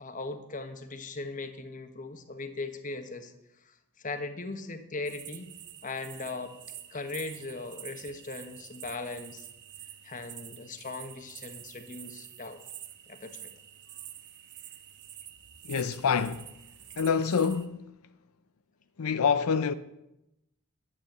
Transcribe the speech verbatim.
uh, outcomes, decision making improves with experiences. For reduce clarity and uh, courage, uh, resistance, balance, and strong decisions reduce doubt. Yeah, that's my thought. Yes, fine. And also, we often